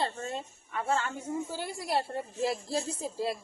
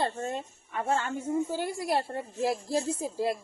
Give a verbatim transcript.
তারপরে আবার আমি যখন করে গেছি এরপরে ব্যাগ গিয়ে দিছে ব্যাগ